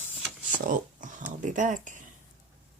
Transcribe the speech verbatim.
So I'll be back.